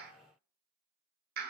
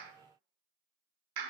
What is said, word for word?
(no speech)